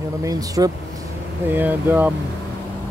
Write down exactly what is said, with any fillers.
in the main strip, and um,